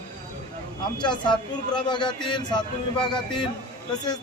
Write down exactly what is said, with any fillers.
आमच्या सातपूर प्रभागातील सातपूर विभागातील तसेच